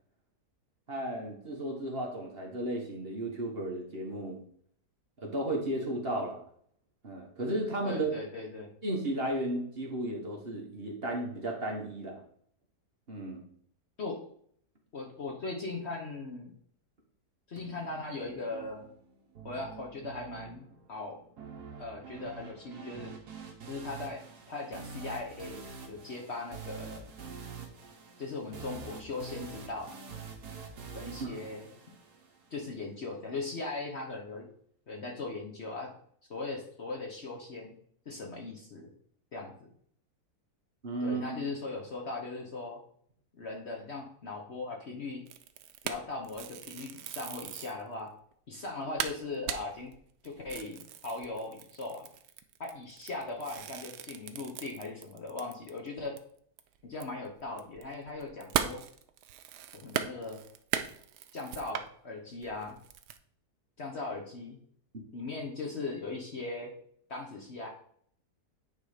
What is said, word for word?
和自说自话总裁这类型的 YouTuber 的节目，呃，都会接触到了。嗯，可是他们的信息来源几乎也都是以单比较单一啦。嗯，就我我最近看，最近看到他有一个，我要我觉得还蛮好，呃，觉得很有兴趣，就是就是他在他在讲 C I A 有揭发那个，就是我们中国修仙之道的一些就是研究，这样就 C I A 他可能有有人在做研究啊。所谓的所谓的修仙是什么意思？这样子，嗯，对，他就是说有说到，就是说人的让脑波啊频率聊到某一个频率以上或以下的话，以上的话就是啊已经就可以遨游宇宙了，它、啊、以下的话，你看就进行入定还是什么的，忘记了。我觉得你这样蛮有道理的，他他又讲说我们那个降噪耳机啊，降噪耳机。里面就是有一些当时 C I